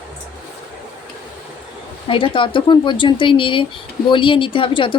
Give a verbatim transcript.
এটা ততক্ষণ পর্যন্তই নিয়ে গলিয়ে নিতে হবে যত